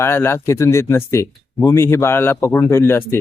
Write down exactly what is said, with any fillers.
बाळाला खेचून देत नसते. भूमी ही बाळाला पकडून ठेवलेली असते.